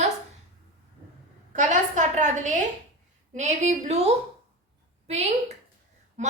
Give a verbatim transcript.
Colours காட்டுறேன். அதுலேயே navy blue, pink,